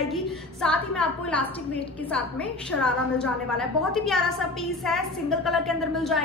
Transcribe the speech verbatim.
साथ ही में आपको इलास्टिक वेट के साथ में शरारा मिल जाने वाला है। बहुत ही प्यारा सा पीस है, सिंगल कलर के अंदर मिल जाएगा।